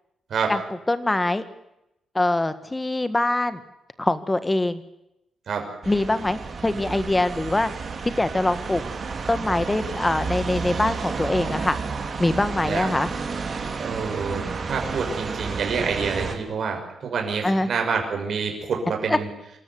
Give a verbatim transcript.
ครับการปลูกต้นไม้เอ่อที่บ้านของตัวเองครับมีบ้างไหมเคยมีไอเดียหรือว่าคิดอยากจะลองปลูกต้นไม้ได้อ่าในในในบ้านของตัวเองอะค่ะมีบ้างไหมแล้วอะคะเอ่อถ้าพูดจริงๆอย่าเรียกไอเดียเลยพี่เพราะว่าทุกวันนี้อะฮะ หน้าบ้านผมมีผุดมาเป็น